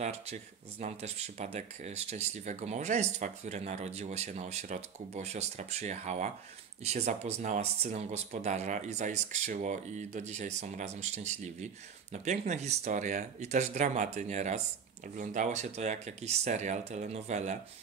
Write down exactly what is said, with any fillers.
starczych. Znam też przypadek szczęśliwego małżeństwa, które narodziło się na ośrodku, bo siostra przyjechała i się zapoznała z synem gospodarza i zaiskrzyło i do dzisiaj są razem szczęśliwi. No piękne historie i też dramaty nieraz. Oglądało się to jak jakiś serial, telenowelę.